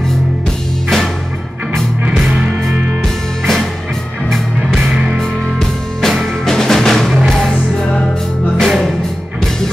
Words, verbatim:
(no speech)